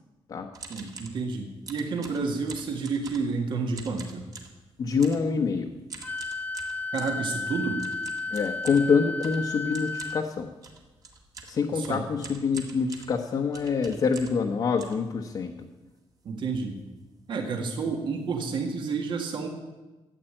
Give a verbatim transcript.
Tá? Entendi. E aqui no Brasil você diria que em torno de quanto? De um a um e meio. Caraca, isso tudo? É, contando com subnotificação. Sem contar Só. com subnotificação é zero vírgula nove por cento, um por cento. Entendi. É, cara, se for um por cento, isso aí já são